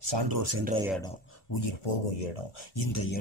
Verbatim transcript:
சான்றோர் சென்ற இடம், உயிர் போகும் இடம், இந்த